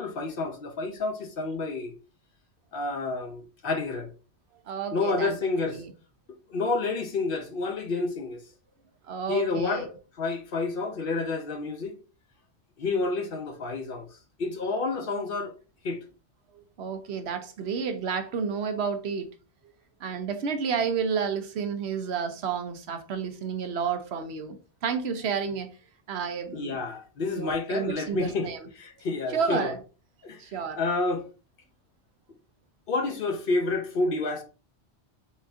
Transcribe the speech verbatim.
five songs. The five songs is sung by um, Hariharan. No Okay, other that's singers, great. no lady singers, only gen singers. He is the one Okay. five five songs. Ilayaraja is the music. He only sung the five songs. It's all the songs are hit. Okay, that's great. Glad to know about it. And definitely, I will uh, listen his uh, songs after listening a lot from you. Thank you sharing uh, uh, Yeah, this is your my turn. favorite Let singer's me. name. Yeah, Sure, sure. sure. Uh, what is your favorite food you ask?